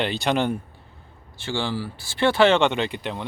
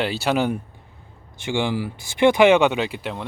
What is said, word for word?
이 차는 지금 스페어 타이어가 들어있기 때문에